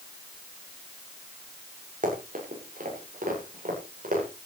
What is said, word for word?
(no speech)